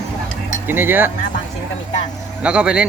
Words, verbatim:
กินเยอะๆนะบางชิ้นก็มีก้างแล้วก็ไปเล่น